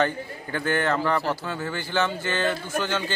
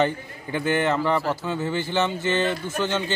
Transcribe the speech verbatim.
এটাতে আমরা প্রথমে ভেবেছিলাম যে দুশো জনকে